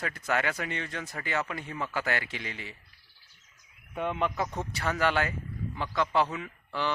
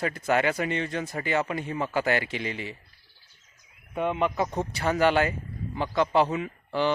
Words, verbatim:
साठी चाऱ्याचं नियोजनसाठी आपण ही मक्का तयार केलेली आहे. तर मक्का खूप छान झाला आहे. मक्का पाहून